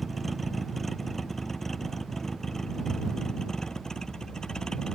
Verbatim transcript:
(no speech)